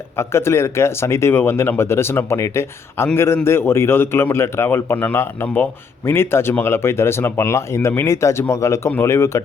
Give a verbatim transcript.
பக்கத்தில் இருக்க சனிதேவை வந்து நம்ம தரிசனம் பண்ணிவிட்டு அங்கேருந்து ஒரு இருபது கிலோமீட்டரில் ட்ராவல் பண்ணோன்னா நம்ம மினி தாஜ்மஹாலை போய் தரிசனம் பண்ணலாம். இந்த மினி தாஜ்மஹாலுக்கும் நுழைவு கட்டணம்